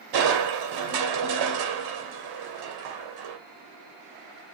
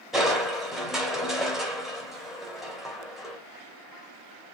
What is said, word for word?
(no speech)